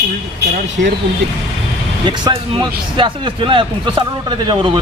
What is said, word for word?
कराड शहर police excise मग जास्त दिसते ना तुमचं सारा लोटर आहे त्याच्याबरोबर.